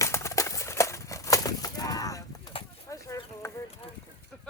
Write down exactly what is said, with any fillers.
Yeah. I was hurt for overtime.